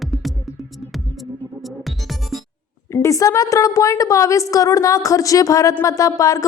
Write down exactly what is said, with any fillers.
ડીસામાં ત્રણ પોઈન્ટ બાવીસ કરોડના ખર્ચે ભારત માતા પાર્ક